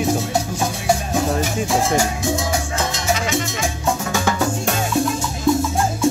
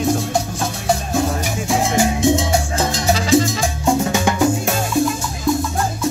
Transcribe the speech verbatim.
Suavecito, sí.